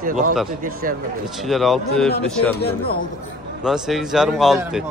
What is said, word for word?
Muhtar. İçkiler altı, beşer lira. Lan sekiz yarım kaldı.